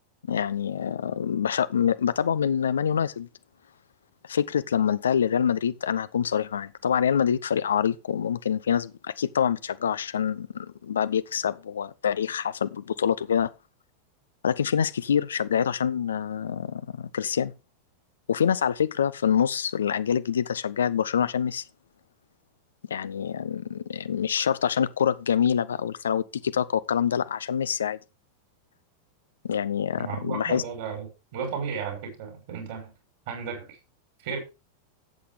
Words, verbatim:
يعني بش... بتابعه من مان يونايتد. فكرة لما انتقل لريال مدريد، أنا هكون صريح معاك، طبعا ريال مدريد فريق عريق، وممكن في ناس أكيد طبعا بتشجعه عشان بقى بيكسب وتاريخ حافل بالبطولات وكده، ولكن في ناس كتير شجعته عشان آه، كريستيانو. وفي ناس على فكرة في النص، الأجيال الجديدة شجعت برشلونة عشان ميسي. يعني آم، مش شرط عشان الكرة الجميلة بقى والكلام والتيكي تاكا والكلام ده، لأ عشان ميسي عادي. يعني آه، هو ده بحس. ده ده طبيعي على فكرة. أنت عندك فرق